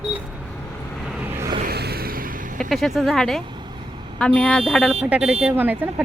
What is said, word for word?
हे कशाचं झाड आहे? आम्ही ह्या झाडाला फटाकड्याचे म्हणायचं ना.